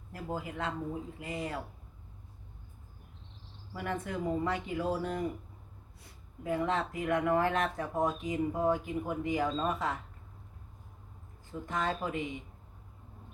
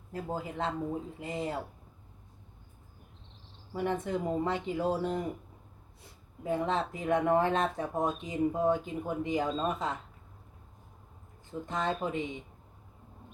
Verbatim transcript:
แม่โบเห็ดลาบหมูอีกแล้วเมื่อนั้นซื้อหมูมากิโลนึงแบ่งลาบทีละน้อยลาบจะพอกินพอกินคนเดียวเนาะค่ะสุดท้ายพอดี